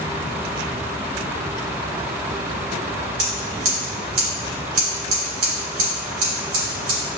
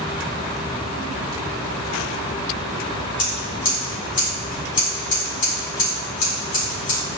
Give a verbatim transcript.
(no speech)